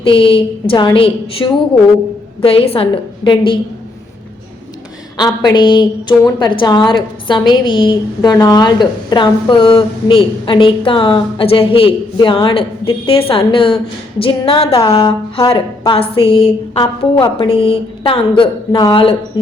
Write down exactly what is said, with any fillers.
ਤੇ ਜਾਣੇ ਸ਼ੁਰੂ ਹੋ ਗਏ ਸਨ। ਡੰਡੀ ਆਪਣੇ ਚੋਣ ਪ੍ਰਚਾਰ ਸਮੇਂ ਵੀ ਡੋਨਾਲਡ ਟਰੰਪ ਨੇ ਅਨੇਕਾਂ ਅਜਿਹੇ ਬਿਆਨ ਦਿੱਤੇ ਸਨ ਜਿਨ੍ਹਾਂ ਦਾ ਹਰ ਪਾਸੇ ਆਪੋ ਆਪਣੇ ਢੰਗ ਨਾਲ